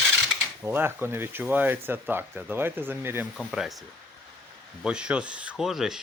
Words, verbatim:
легко не відчувається такт. Давайте заміряємо компресію. Бо щось схоже,